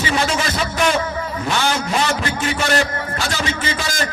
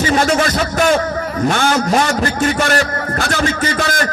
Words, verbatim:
মাদকাসক্ত মদ বিক্রি করে, গাঁজা বিক্রি করে।